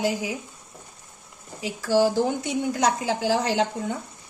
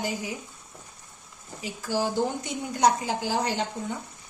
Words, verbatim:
हे एक दोन तीन मिनिटं लागतील आपल्याला व्हायला पूर्ण.